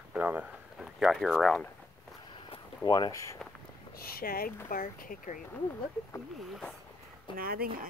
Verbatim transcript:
Been on the, got here around one-ish. Shag bark hickory. Ooh, look at these. Nodding